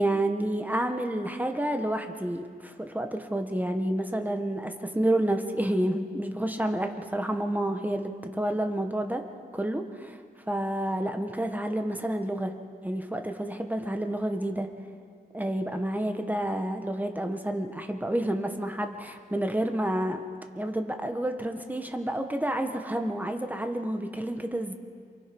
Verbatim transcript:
يعني أعمل حاجة لوحدي ف في الوقت الفاضي، يعني مثلًا أستثمره لنفسي مش باخش أعمل أكل بصراحة، ماما هي اللي بتتولى الموضوع ده كله، فلأ ممكن أتعلم مثلًا لغة، يعني في وقت الفاضي أحب أتعلم لغة جديدة، آآ يبقى معايا كده لغات، أو مثلًا أحب أوي لمّا أسمع حد من غير ما يفضل بقى Google translation بقى وكده، عايزة أفهمه، عايزة أتعلم هو بيتكلم كده إزاي.